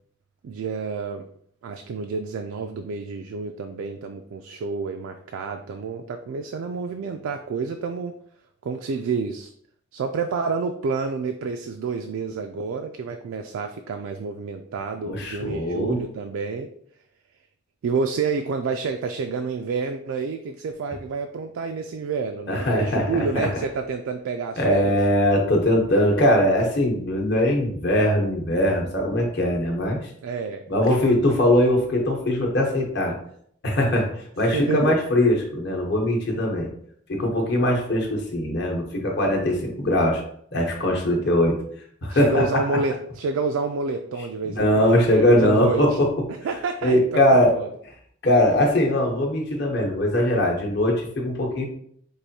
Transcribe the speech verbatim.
Dia, acho que no dia dezenove do mês de junho também estamos com show aí marcado, estamos tá começando a movimentar a coisa, estamos, como que se diz, só preparando o plano, né, para esses dois meses agora, que vai começar a ficar mais movimentado, junho e julho Show. também. E você aí, quando vai che tá chegando o inverno aí, o que que você faz? Que vai aprontar aí nesse inverno? No- É julho, né, que você tá tentando pegar as férias. É, tô tentando, cara, é assim, não é inverno, inverno, sabe como é que é, né? Mas, É. mas vou fi- tu falou e eu fiquei tão feliz que vou até aceitar. Mas fica mais fresco, né? Não vou mentir também. Fica um pouquinho mais fresco sim, né? Não fica quarenta e cinco graus, dez contra trinta e oito. Chega a usar um moletom, chega a usar um moletom de vez em Não, quando, chega de noite. não. E, Então é cara, foda. cara, assim, não, não vou mentir também, não vou exagerar. De noite fica um pouquinho